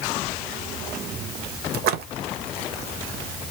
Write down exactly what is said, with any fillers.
(no speech)